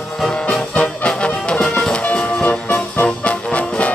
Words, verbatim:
(no speech)